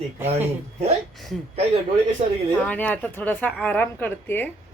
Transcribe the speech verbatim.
आणि आता थोडासा आराम करते.